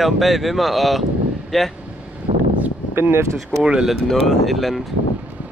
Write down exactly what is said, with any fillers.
Om bag ved mig, og ja, spændende efterskole eller noget, et eller andet.